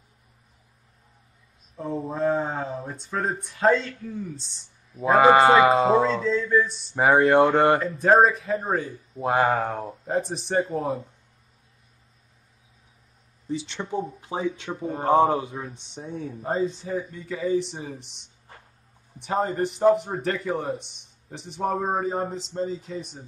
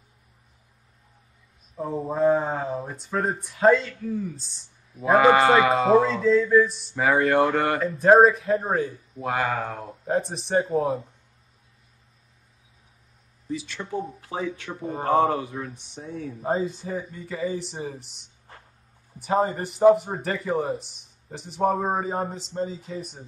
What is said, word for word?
Oh, wow. It's for the Titans. Wow. That looks like Corey Davis, Mariota, and Derrick Henry. Wow. That's a sick one. These triple plate, triple wow. autos are insane. Nice hit, Mika Aces. I'm telling you, this stuff's ridiculous. This is why we're already on this many cases.